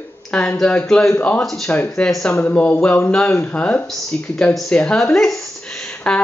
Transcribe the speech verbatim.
and uh, globe artichoke. They're some of the more well-known herbs. You could go to see a herbalist